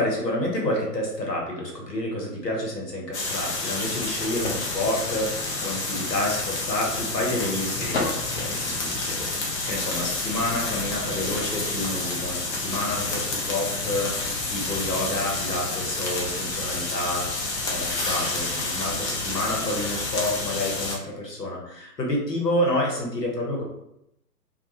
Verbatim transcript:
Fare sicuramente qualche test rapido, scoprire cosa ti piace senza incastrarti, ma invece di scegliere uno sport, un'attività, spostarti, fai delle liste di sensazioni, come dicevo. Che ne so, una settimana camminata veloce su nulla, una settimana sport top, tipo yoga, pilates o funzionalità, eh, base. Un'altra settimana provi uno sport magari con un'altra persona. L'obiettivo, no, è sentire proprio